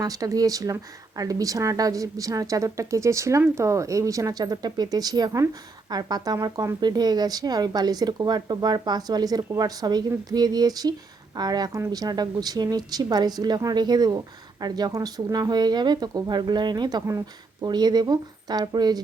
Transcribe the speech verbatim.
মাছটা ধুয়েছিলাম। আর বিছানাটা যে বিছানার চাদরটা কেচেছিলাম, তো এই বিছানার চাদরটা পেতেছি এখন। আর পাতা আমার কমপ্লিট হয়ে গেছে। আর ওই বালিশের কভার টোভার পাশ বালিশের কভার সবই কিন্তু ধুয়ে দিয়েছি। আর এখন বিছানাটা গুছিয়ে নিচ্ছি, বালিশগুলো এখন রেখে দেবো। আর যখন শুকনো হয়ে যাবে তো কভারগুলো এনে তখন পরিয়ে দেবো। তারপরে